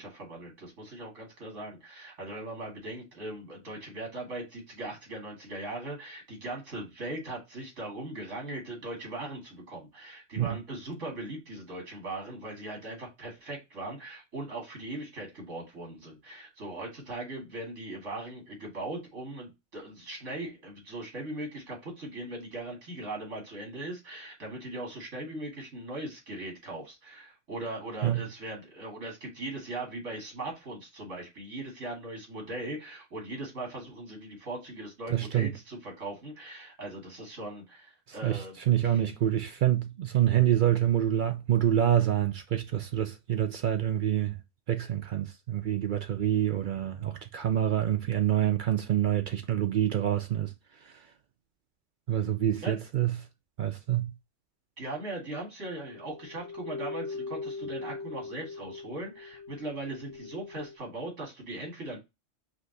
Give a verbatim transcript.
verwandelt. Das muss ich auch ganz klar sagen. Also wenn man mal bedenkt, ähm, deutsche Wertarbeit, siebziger, achtziger, neunziger Jahre, die ganze Welt hat sich darum gerangelt, äh, deutsche Waren zu bekommen. Die waren Mhm. super beliebt, diese deutschen Waren, weil sie halt einfach perfekt waren und auch für die Ewigkeit gebaut worden sind. So, heutzutage werden die Waren äh, gebaut, um d- schnell, so schnell wie möglich kaputt zu gehen, wenn die Garantie gerade mal zu Ende ist, damit du dir auch so schnell wie möglich ein neues Gerät kaufst. Oder, oder Ja. es wird, äh, oder es gibt jedes Jahr, wie bei Smartphones zum Beispiel, jedes Jahr ein neues Modell und jedes Mal versuchen sie dir die Vorzüge des neuen Das stimmt. Modells zu verkaufen. Also das ist schon, Das ist äh, echt, finde ich auch nicht gut. Ich finde, so ein Handy sollte modular, modular sein, sprich, dass du das jederzeit irgendwie wechseln kannst. Irgendwie die Batterie oder auch die Kamera irgendwie erneuern kannst, wenn neue Technologie draußen ist. Aber so wie es ja, jetzt ist, weißt du? die haben ja, die haben es ja auch geschafft. Guck mal, damals konntest du deinen Akku noch selbst rausholen. Mittlerweile sind die so fest verbaut, dass du dir entweder